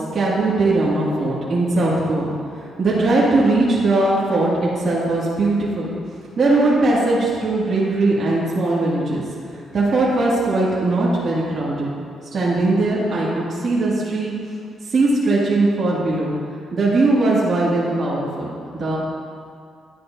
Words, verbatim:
Calbuterama Fort in South Goa. The drive to reach the fort itself was beautiful. The road passage through greenery and small villages. The fort was quite not very crowded. Standing there, I could see the street, sea stretching far below. The view was wide and powerful. The